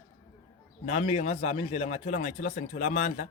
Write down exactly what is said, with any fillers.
nami ke ngazama indlela ngathola ngayithola sengithola amandla